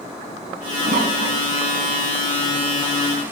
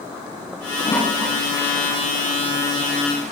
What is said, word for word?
(no speech)